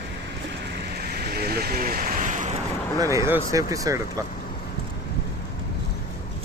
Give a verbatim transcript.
ఎందుకు ఏదో safety side అట్లా